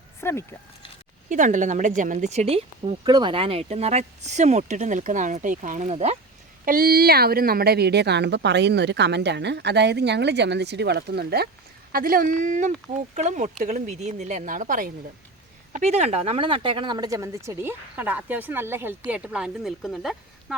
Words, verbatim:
ശ്രമിക്കുക. ഇതുണ്ടല്ലോ നമ്മുടെ ജമന്തി ചെടി പൂക്കൾ വരാനായിട്ട് നിറച്ച് മുട്ടിട്ട് നിൽക്കുന്നതാണ് കേട്ടോ ഈ കാണുന്നത്. എല്ലാവരും നമ്മുടെ വീഡിയോ കാണുമ്പോൾ പറയുന്നൊരു കമൻറ്റാണ്, അതായത് ഞങ്ങൾ ജമന്തി ചെടി വളർത്തുന്നുണ്ട്, അതിലൊന്നും പൂക്കളും മുട്ടുകളും വിരിയുന്നില്ല എന്നാണ് പറയുന്നത്. അപ്പോൾ ഇത് കണ്ടോ, നമ്മൾ നട്ടേക്കണം നമ്മുടെ ജമന്തി ചെടി കണ്ടോ, അത്യാവശ്യം നല്ല ഹെൽത്തി ആയിട്ട് പ്ലാന്റ് നിൽക്കുന്നുണ്ട്.